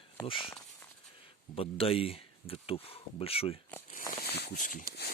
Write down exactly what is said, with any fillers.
Нож Баддаи готов, большой, якутский.